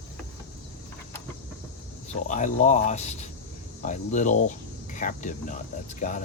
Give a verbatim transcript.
So I lost my little captive nut. That's got